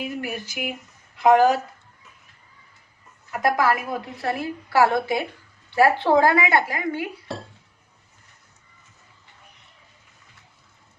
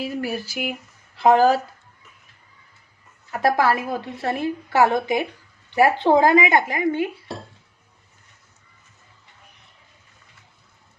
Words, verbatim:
मिरची, हळद. आता पाणी ओतून आणि कालवते. त्यात सोडा नाही टाकलाय मी.